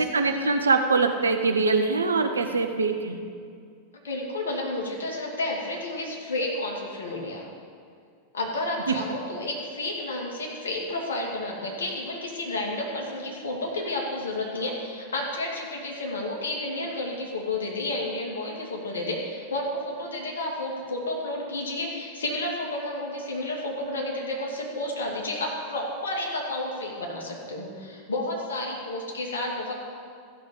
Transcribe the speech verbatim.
Connections आपको लगता है कि रियल हैं और कैसे फेक हैं? बिल्कुल, मतलब मुझे तो ऐसा लगता है everything is fake on social media. अगर आप चाहो तो एक फेक नाम से एक फेक प्रोफाइल बना करके इवन किसी रैंडम पर्सन की फोटो की भी आपको जरूरत नहीं है। आप चैट जीपीटी से मांगो कि एक इंडियन गर्ल की फोटो दे दे या इंडियन बॉय की फोटो दे दे, वो आपको फोटो दे देगा। आप फोटो फोटो अपलोड कीजिए, सिमिलर फोटो मांगोगे, सिमिलर फोटो बना के दे देगा, उससे पोस्ट डाल दीजिए। आप प्रॉपर एक अकाउंट फेक बना सकते हो बहुत सारी पोस्ट के साथ, बहुत